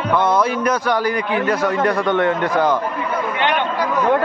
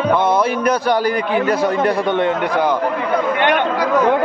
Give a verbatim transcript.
Oh, India sa alin ni India sa India sa tuloy India sa.